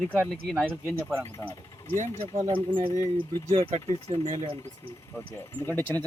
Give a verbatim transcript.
అధికారులకి నాయకులకి ఏం చెప్పాలనుకుంటున్నారు? ఏం చెప్పాలనుకునేది ఈ బ్రిడ్జ్ కట్టిస్తే మేలే అనిపిస్తుంది. ఓకే, ఎందుకంటే చిన్న